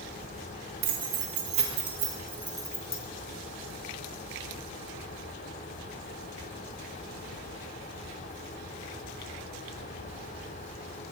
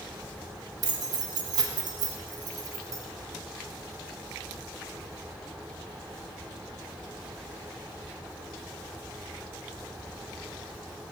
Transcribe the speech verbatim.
(no speech)